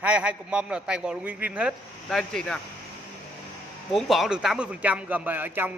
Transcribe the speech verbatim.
hai hai cục mâm là toàn bộ là nguyên zin hết. Đây anh chị nè, bốn vỏ được tám mươi phần trăm, gầm bề ở trong